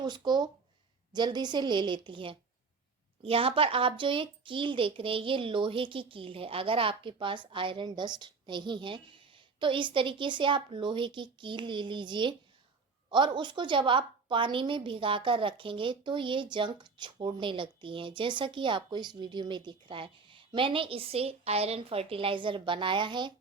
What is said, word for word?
उसको जल्दी से ले लेती है। यहाँ पर आप जो ये कील देख रहे हैं ये लोहे की कील है। अगर आपके पास आयरन डस्ट नहीं है तो इस तरीके से आप लोहे की कील ले लीजिए और उसको जब आप पानी में भिगा कर रखेंगे तो ये जंक छोड़ने लगती हैं, जैसा कि आपको इस वीडियो में दिख रहा है। मैंने इससे आयरन फर्टिलाइज़र बनाया है